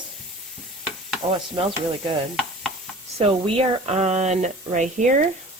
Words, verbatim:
Oh, it smells really good. So we are on right here.